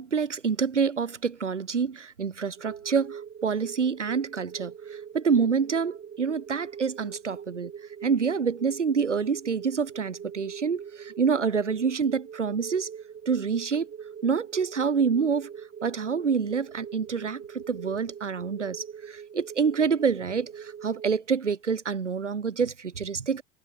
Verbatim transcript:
complex interplay of technology, infrastructure, policy, and culture. But the momentum, you know, that is unstoppable. And we are witnessing the early stages of transportation, you know, a revolution that promises to reshape not just how we move, but how we live and interact with the world around us. It's incredible, right? How electric vehicles are no longer just futuristic